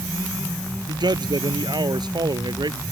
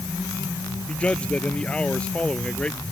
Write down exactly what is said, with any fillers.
He judged that in the hours following a great